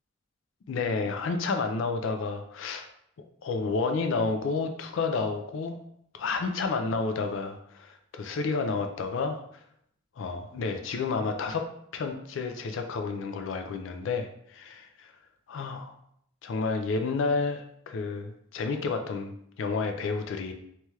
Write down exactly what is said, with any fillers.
네, 한참 안 나오다가 어, 원이 나오고 투가 나오고 또 한참 안 나오다가 또 쓰리가 나왔다가 어, 네, 지금 아마 다섯 편째 제작하고 있는 걸로 알고 있는데 아, 정말 옛날 그 재밌게 봤던 영화의 배우들이